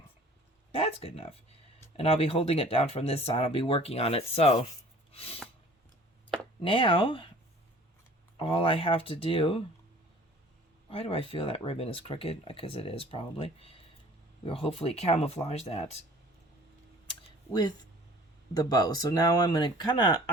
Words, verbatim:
That's good enough. And I'll be holding it down from this side. I'll be working on it. So now all I have to do, why do I feel that ribbon is crooked? Because it is probably. We'll hopefully camouflage that with the bow. So now I'm going to kind of